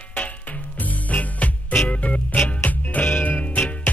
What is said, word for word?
(no speech)